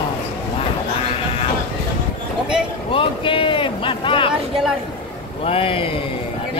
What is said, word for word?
Wow. Oke. Oke, mantap. Dia lari, dia lari. Woi, ada